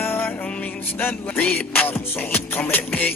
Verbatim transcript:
I don't mean it's nothing like red bottoms on, come at me.